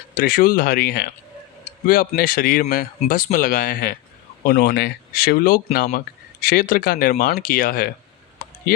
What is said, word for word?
त्रिशूलधारी हैं। वे अपने शरीर में भस्म लगाए हैं। उन्होंने शिवलोक नामक क्षेत्र का निर्माण किया है।